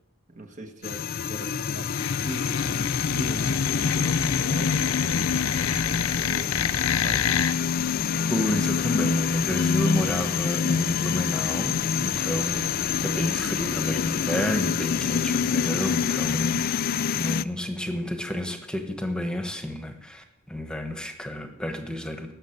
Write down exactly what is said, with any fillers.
Não sei se tinha... Pois, eu também. No Brasil eu morava em Blumenau, então é bem frio também no inverno, bem quente no verão, então não, não senti muita diferença, porque aqui também é assim, né? No inverno fica perto dos zero